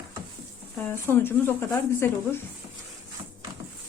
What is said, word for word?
sonucumuz o kadar güzel olur.